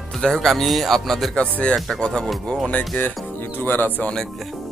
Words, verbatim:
তো যাই হোক, আমি আপনাদের কাছে একটা কথা বলবো, অনেক ইউটিউবার আছে, অনেক